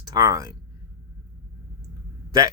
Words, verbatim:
time. That